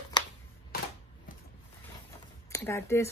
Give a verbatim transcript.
I got this